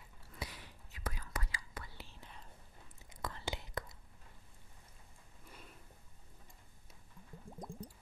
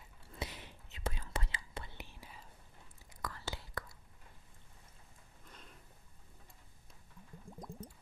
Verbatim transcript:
e poi un po' di ampolline con l'eco.